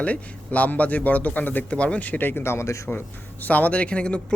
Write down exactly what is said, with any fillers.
লম্বা যে বড় দোকানটা দেখতে পারবেন সেটাই কিন্তু আমাদের শোরুম। সো আমাদের এখানে কিন্তু